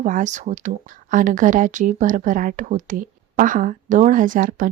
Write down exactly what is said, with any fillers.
वास होतो आणि घराची भरभराट होते. पहा दोन हजार पंचवीस